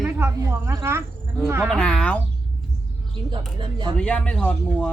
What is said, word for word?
ไม่ถอดหมวกนะคะเพราะมันหนาวขออนุญาตไม่ถอดหมวก